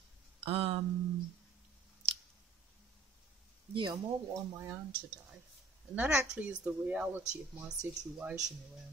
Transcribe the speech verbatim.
Um, yeah, I'm all on my own today. And that actually is the reality of my situation around